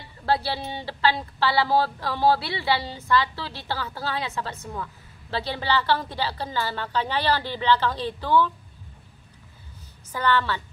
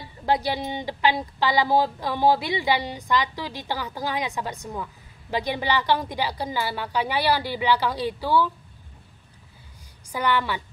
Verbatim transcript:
bagian depan kepala mobil dan satu di tengah-tengahnya, sahabat semua. Bagian belakang tidak kena, makanya yang di belakang itu selamat.